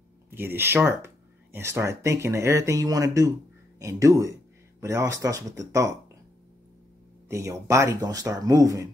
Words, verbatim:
Get it sharp and start thinking of everything you want to do and do it. But it all starts with the thought. Then your body gonna start moving.